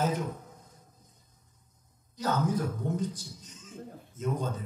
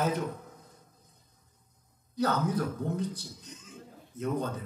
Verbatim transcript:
해줘. 이 안 믿어. 못 믿지. 여우가 되는